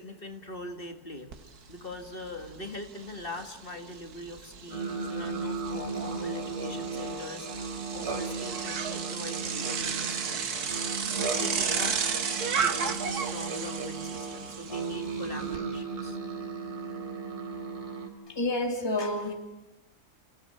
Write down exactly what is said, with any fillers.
significant role they play because uh, they help in the last mile delivery of schemes, run of mo- mobile education centers, offer skill training, and provide mentorship and sponsors. So they cannot become a strong government system. So they need collaborations. Yes, so